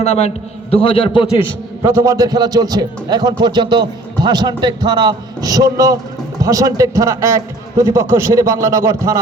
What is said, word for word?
Tournament দু হাজার পঁচিশ প্রথমার্ধের খেলা চলছে এখন পর্যন্ত। ভাসানটেক থানা শূন্য, ভাসানটেক থানা এক, প্রতিপক্ষ শেরে বাংলা নগর থানা।